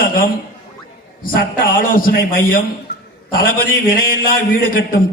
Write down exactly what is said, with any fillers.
சட்ட ஆலோசனை மையம், தளபதி விலையில்லா வீடு கட்டும்